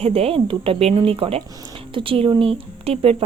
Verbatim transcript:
দেয় দুটা বেনুনি করে। তো চিরুনি টিপের